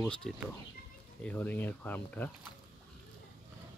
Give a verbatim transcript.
অবস্থিত এই হরিণের ফার্মটা।